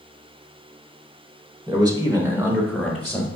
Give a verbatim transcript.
There was even an undercurrent of some